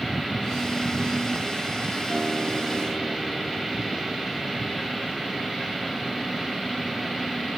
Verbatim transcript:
(no speech)